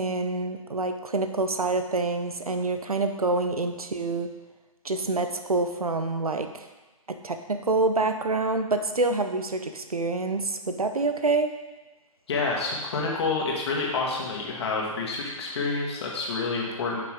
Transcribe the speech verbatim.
in like clinical side of things, and you're kind of going into just med school from like a technical background, but still have research experience, would that be okay? Yeah, so clinical, it's really awesome that you have research experience. That's really important